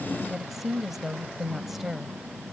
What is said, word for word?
yet it seemed as though he could not stir.